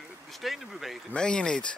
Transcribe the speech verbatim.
de stenen bewegen. Meen je niet?